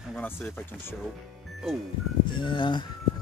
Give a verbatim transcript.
I'm gonna see if I can show. Oh, yeah.